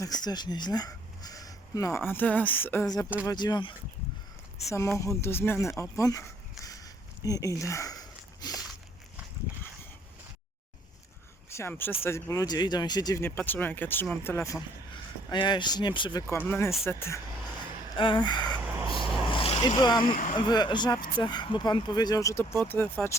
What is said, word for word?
Tak też nieźle. No, a teraz e, zaprowadziłam samochód do zmiany opon i idę. Musiałam przestać, bo ludzie idą i się dziwnie patrzą, jak ja trzymam telefon. A ja jeszcze nie przywykłam, no niestety. E, I byłam w Żabce, bo pan powiedział, że to potrwa